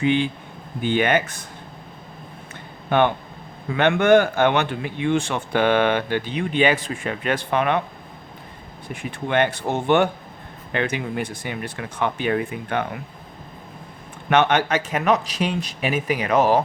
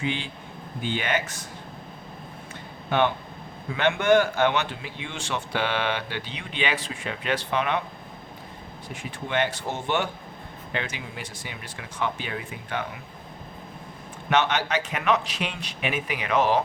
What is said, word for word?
three d x. Now remember, I want to make use of the, the du dx which I've just found out. It's actually two x over, everything remains the same. I'm just going to copy everything down. Now I, I cannot change anything at all.